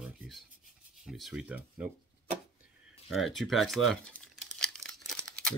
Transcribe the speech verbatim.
rookies. It'll be sweet though. Nope. All right, two packs left.